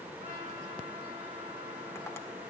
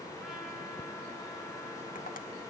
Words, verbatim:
(no speech)